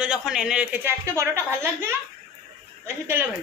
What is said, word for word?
যখন এনে রেখেছে, আজকে বড়টা ভালো লাগছে না, বেশি তেলে ভালো।